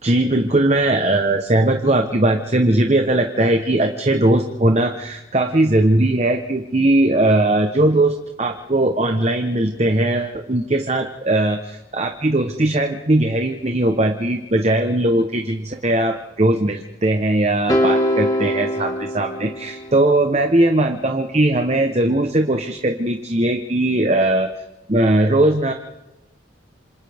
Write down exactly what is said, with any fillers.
जी, बिल्कुल मैं अ, सहमत हूँ आपकी बात से। मुझे भी ऐसा लगता है कि अच्छे दोस्त होना काफ़ी ज़रूरी है क्योंकि अ, जो दोस्त आपको ऑनलाइन मिलते हैं, उनके साथ अ, आपकी दोस्ती शायद उतनी गहरी नहीं हो पाती, बजाय उन लोगों के जिनसे आप रोज़ मिलते हैं या बात करते हैं सामने-सामने। तो मैं भी ये मानता हूँ कि हमें ज़रूर से कोशिश करनी चाहिए कि अ, म रोज़ ना